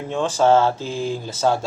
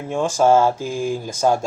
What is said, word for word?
nyo sa ating Lazada